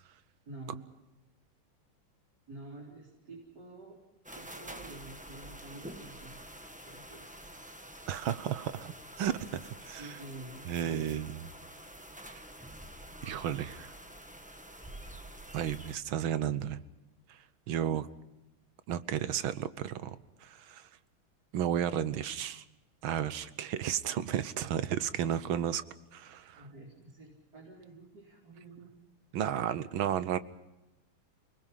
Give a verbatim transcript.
No, no, es, es tipo, tipo película fantasiosa. Sí, Eh, híjole, ahí me estás ganando, eh. Yo no quería hacerlo, pero me voy a rendir. A ver, ¿qué instrumento es que no conozco? a ver, es el palo de lluvia, obvio no. No, no, no.